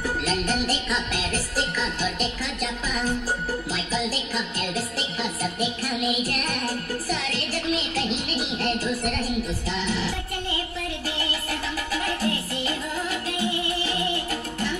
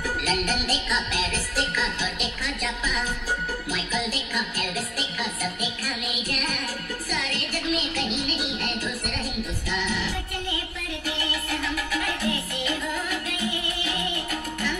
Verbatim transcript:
London देखा, Paris देखा और देखा जापान, माइकल देखा, एल्विस देखा, सब देखा मेरी जान। सारे जग में कहीं नहीं है दूसरा हिंदुस्तान। चले परदेस हम परदेसी हो गए।